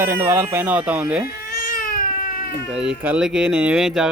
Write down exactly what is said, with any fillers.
రెండు వారాల పైన అవుతా ఉంది. ఇంకా ఈ కళ్ళకి నేను ఏమేమి జాగ్రత్త